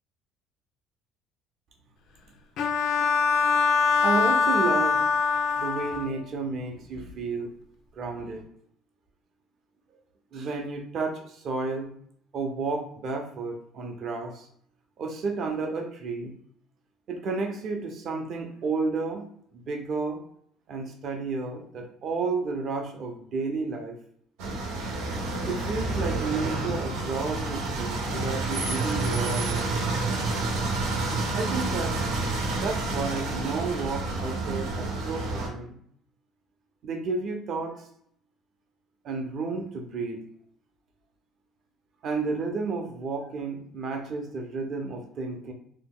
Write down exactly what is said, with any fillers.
I also love the way nature makes you feel grounded. When you touch soil, or walk barefoot on grass, or sit under a tree, it connects you to something older, bigger, and steadier than all the rush of daily life. It feels like nature absorbs itself without you even realizing it. I think that that's why long walks outside are so calming. They give you thoughts and room to breathe, and the rhythm of walking matches the rhythm of thinking.